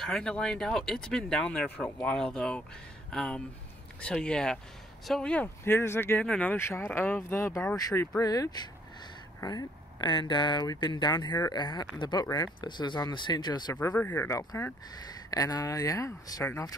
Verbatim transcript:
kind of lined out. It's been down there for a while though. Um, so yeah. So yeah, here's again another shot of the Bower Street Bridge, right? And uh, we've been down here at the boat ramp. This is on the Saint Joseph River here at Elkhart. And uh, yeah, starting off